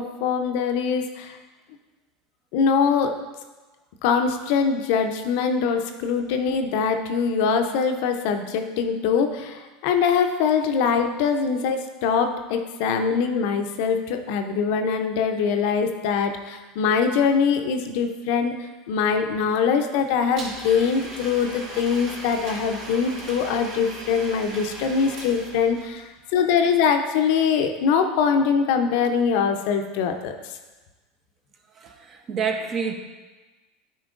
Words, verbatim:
form. There is no constant judgment or scrutiny that you yourself are subjecting to. And I have felt lighter since I stopped examining myself to everyone and I realized that my journey is different. My knowledge that I have gained through the things that I have been through are different. My wisdom is different. So there is actually no point in comparing yourself to others. That free